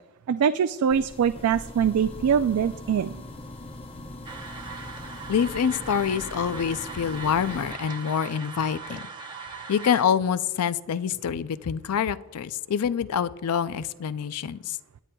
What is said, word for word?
Adventure stories work best when they feel lived in. Live in stories always feel warmer and more inviting. You can almost sense the history between characters, even without long explanations.